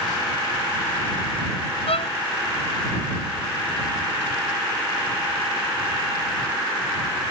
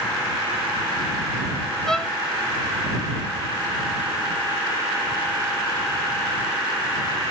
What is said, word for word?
(no speech)